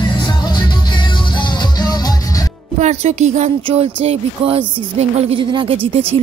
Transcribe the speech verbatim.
পারছো কি গান চলছে, বিকজ ইস্ট বেঙ্গল কিছুদিন আগে জিতেছিল।